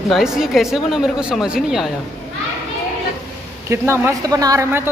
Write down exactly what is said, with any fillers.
Guys ये कैसे बना मेरे को समझ ही नहीं आया। कितना मस्त बना रहे, मैं तो